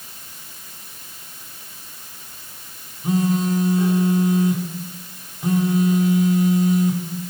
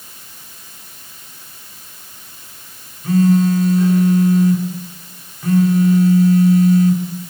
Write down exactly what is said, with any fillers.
(no speech)